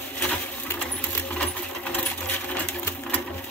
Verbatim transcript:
(no speech)